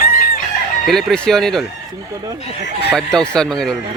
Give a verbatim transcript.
Pili presyo ni Dol? five thousand mga idol.